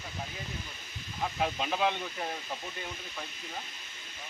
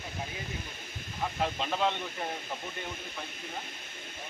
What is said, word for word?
బండబాలు కొట్టే సపోర్ట్ ఏముంటుంది పైప్ కింద